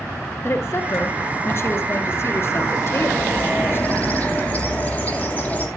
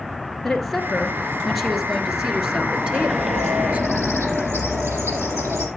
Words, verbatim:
But at supper, when she was going to seat herself at table, she stopped.